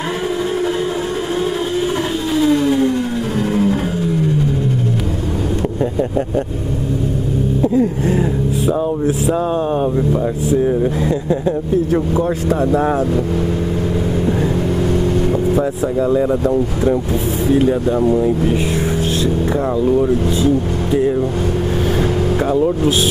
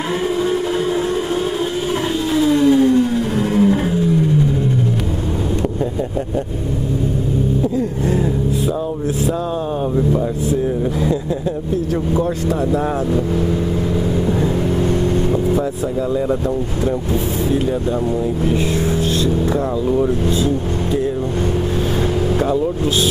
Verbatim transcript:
Salve, salve, parceiro. Pediu costa dado. Rapaz, essa galera dá um trampo, filha da mãe, bicho. Esse calor o dia inteiro. Calor do